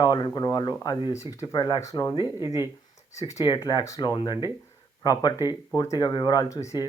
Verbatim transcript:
కావాలనుకున్న వాళ్ళు అది సిక్స్టీ ఫైవ్ ల్యాక్స్లో ఉంది, ఇది సిక్స్టీ ఎయిట్ ల్యాక్స్లో ఉందండి. ప్రాపర్టీ పూర్తిగా వివరాలు చూసి